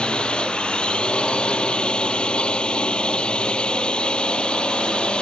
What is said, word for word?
(no speech)